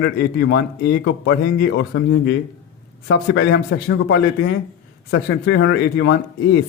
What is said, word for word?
तीन सौ इक्यासी ए को पढ़ेंगे और समझेंगे। सबसे पहले हम सेक्शन को पढ़ लेते हैं। सेक्शन तीन सौ इक्यासी ए